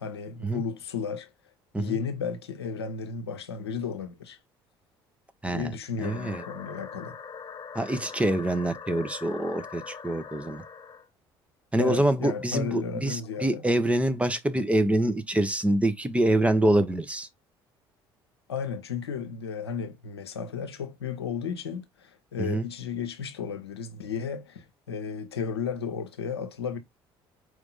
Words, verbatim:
Hani Hı hı. bulutsular Hı hı. yeni belki evrenlerin başlangıcı da olabilir diye He, düşünüyorum bu evet. konuyla alakalı. Ha, iç içe evrenler teorisi o- ortaya çıkıyor orada o zaman. Hani o Evet, zaman bu yani bizim paralel bu evrenden biz bir ziyade. evrenin başka bir evrenin içerisindeki bir evrende olabiliriz. Aynen, çünkü e, hani mesafeler çok büyük olduğu için Hı e, hı. iç içe geçmiş de olabiliriz diye e, teoriler de ortaya atılabilir.